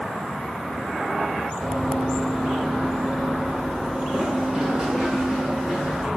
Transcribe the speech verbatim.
(no speech)